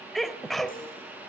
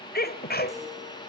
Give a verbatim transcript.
(no speech)